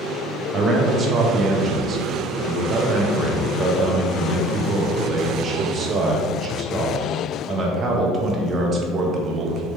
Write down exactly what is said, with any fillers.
I ran to stop the engines, and without anchoring, without allowing them to make me go over the ship's side when she stopped, and I paddled twenty yards toward the little